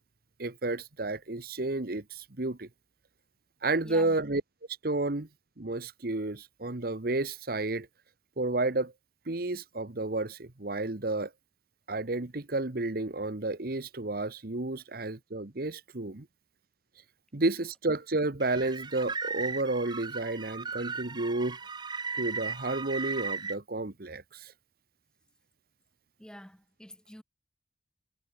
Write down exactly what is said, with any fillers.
effects that exchange its beauty. And Yeah, the Rainstone mosques on the west side provide a piece of the worship, while the identical building on the east was used as the guest room. This structure balances the overall design and contributes to the harmony of the complex. yeah, it's beautiful.